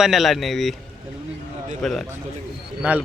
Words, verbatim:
అనేవి నాలుగు